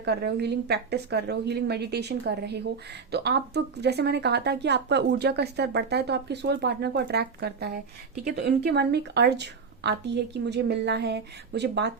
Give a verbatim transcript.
कर रहे हो, हीलिंग प्रैक्टिस कर रहे हो, हीलिंग मेडिटेशन कर रहे हो, तो आप तो जैसे मैंने कहा था कि आपका ऊर्जा का स्तर बढ़ता है तो आपके सोल पार्टनर को अट्रैक्ट करता है, ठीक है। तो इनके मन में एक अर्ज आती है कि मुझे मिलना है, मुझे बात